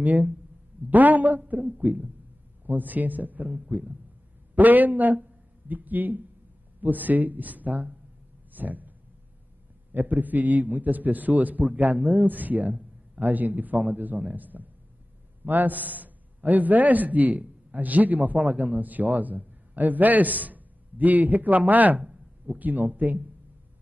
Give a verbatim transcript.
Durma tranquila, consciência tranquila, plena de que você está certo. É preferir, muitas pessoas por ganância agem de forma desonesta, mas ao invés de agir de uma forma gananciosa, ao invés de reclamar o que não tem,